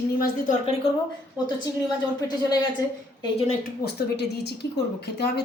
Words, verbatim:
চিংড়ি মাছ দিয়ে তরকারি করবো। ও তো চিংড়ি মাছ ওর পেটে চলে গেছে, এই জন্য একটু পোস্ত বেটে দিয়েছি। কি করব, খেতে হবে।